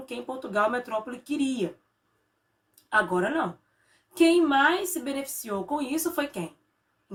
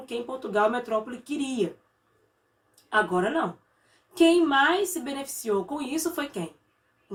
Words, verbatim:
quem Portugal, metrópole, queria. Agora não. Quem mais se beneficiou com isso foi quem?